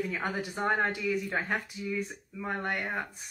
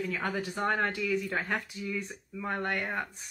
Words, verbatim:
In your other design ideas, you don't have to use my layouts.